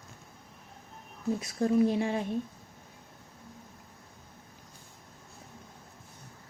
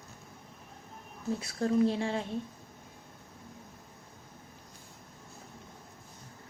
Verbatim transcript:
Mix करून घेणार आहे.